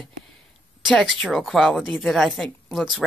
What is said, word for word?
textural quality that I think looks